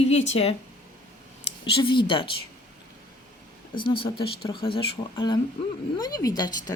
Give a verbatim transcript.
I wiecie, że widać. Z nosa też trochę zeszło, ale no nie widać tego.